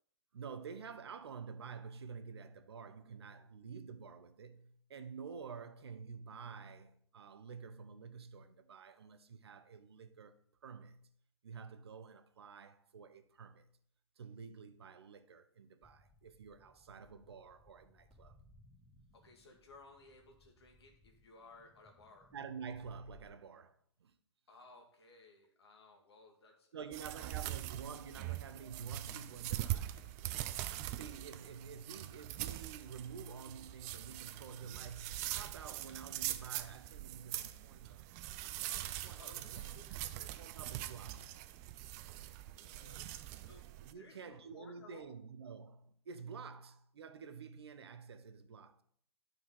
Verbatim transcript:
No, they have alcohol in Dubai, but you're going to get it at the bar. You cannot leave the bar with it, and nor can you buy uh, liquor from a liquor store in Dubai unless you have a liquor permit. You have to go and apply for a permit to legally buy liquor in Dubai if you're outside of a bar or a nightclub. Okay, so you're only able to drink it if you are at a bar. At a nightclub, like at a bar. Ah, okay. Uh, well, that's No, you're not going to have any drunk. You're not going to have any drunk people in Dubai. See, if, if, if, we, if we remove all these things and we control it, like, how about when I was in Dubai, I couldn't even get on Pornhub. Pornhub is blocked. You can't seriously, do Pornhub. anything. No, it's blocked. You have to get a V P N to access it. It's blocked.